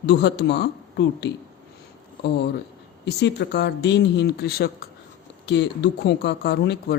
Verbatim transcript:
दुहतमा टूटी। और इसी प्रकार दीनहीन कृषक के दुखों का कारुणिक वर्णन